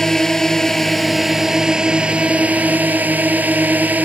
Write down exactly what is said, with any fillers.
(no speech)